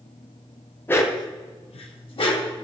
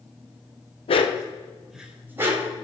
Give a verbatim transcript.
(no speech)